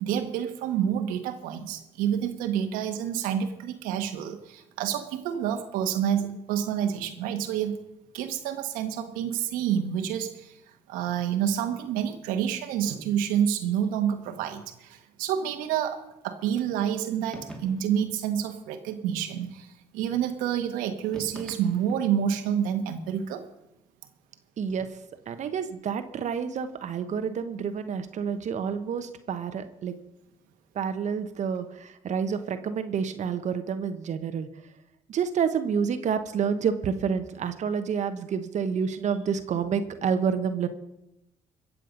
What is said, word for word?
They are built from more data points, even if the data isn't scientifically casual. Uh, so people love personalize, personalization, right? So it gives them a sense of being seen, which is, uh, you know, something many traditional institutions no longer provide. So maybe the appeal lies in that intimate sense of recognition, even if the you know accuracy is more emotional than empirical. Yes, and I guess that rise of algorithm driven astrology almost para- like parallels the rise of recommendation algorithm in general. Just as a music apps learns your preference, astrology apps gives the illusion of this comic algorithm